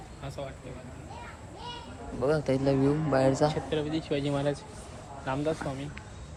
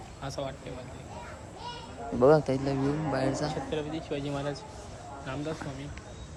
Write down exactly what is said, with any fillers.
असं वाटतं बघा त्यातला व्ह्यू बाहेरचा. छत्रपती शिवाजी महाराज, रामदास स्वामी